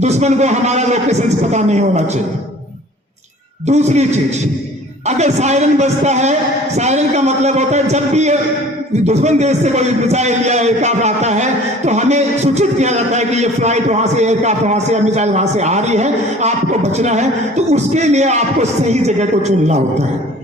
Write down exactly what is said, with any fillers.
दुश्मन को हमारा लोकेशन पता नहीं होना चाहिए। दूसरी चीज, अगर सायरन बजता है, सायरन का मतलब होता है जब भी दुश्मन देश से कोई मिसाइल या एयरक्राफ्ट आता है तो हमें सूचित किया जाता है कि ये फ्लाइट वहां से, एयरक्राफ्ट वहां से या मिसाइल वहां से आ रही है, आपको बचना है। तो उसके लिए आपको सही जगह को चुनना होता है।